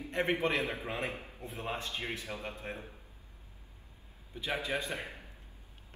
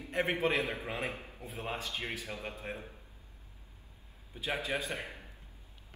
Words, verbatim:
everybody and their granny over the last year he's held that title. But Jack Jester,